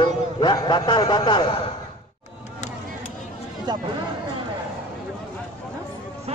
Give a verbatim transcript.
Ya, batal batal.